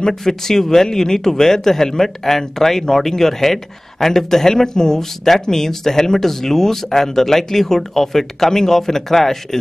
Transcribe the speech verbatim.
helmet fits you well, you need to wear the helmet and try nodding your head, and if the helmet moves, that means the helmet is loose and the likelihood of it coming off in a crash is